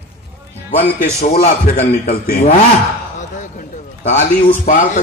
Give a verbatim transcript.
बन के सोलह फिगर निकलते हैं। ताली उस पार तक